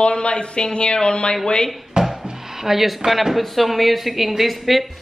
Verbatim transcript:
all my thing here on my way. I'm just gonna put some music in this bit.